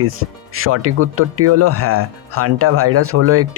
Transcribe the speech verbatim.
সঠিক উত্তরটি হলো হ্যাঁ, হান্টা ভাইরাস হলো একটি